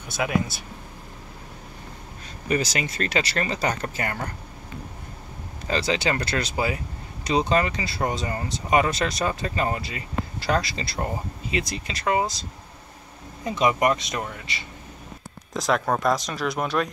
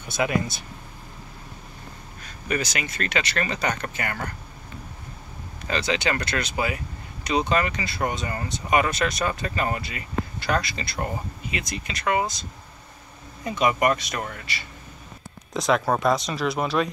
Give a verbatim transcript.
Settings. We have a Sync three touchscreen with backup camera, outside temperature display, dual climate control zones, auto start stop technology, traction control, heated seat controls, and glove box storage. The second row passengers will enjoy